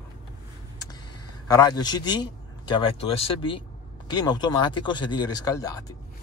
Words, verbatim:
radio C D, chiavetto U S B, clima automatico, sedili riscaldati.